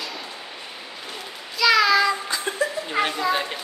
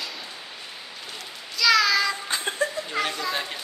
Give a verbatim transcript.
Ciao. Gimana gue kaget?